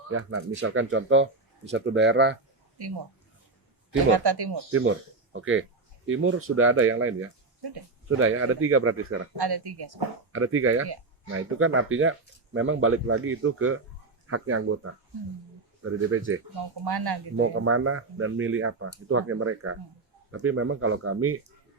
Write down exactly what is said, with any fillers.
Ya, nah misalkan contoh di satu daerah timur, timur, Jakarta Timur, timur, oke, timur sudah ada yang lain ya? Sudah. Sudah ya, ada tiga berarti sekarang? Ada tiga. Sekarang. Ada tiga ya? Iya. Nah itu kan artinya memang balik lagi itu ke haknya anggota hmm. dari D P C. Mau kemana gitu? Mau ya? kemana dan milih apa? Itu haknya mereka. Hmm. Tapi memang kalau kami